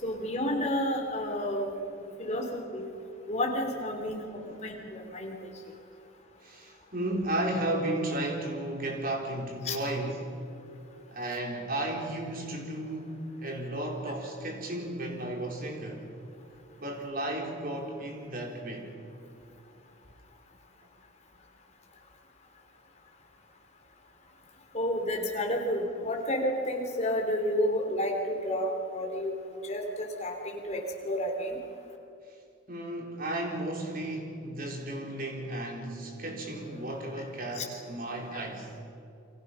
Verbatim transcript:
So beyond uh, uh, philosophy, what has have been occupying your mind lately? Mm, I have been trying to get back into drawing, and I used to do a lot of sketching when I was younger, but life got in that way. Oh, that's wonderful. What kind of things uh, do you like to draw, or are you just uh, starting to explore again? Mm, I'm mostly just doodling and sketching whatever catches my eyes.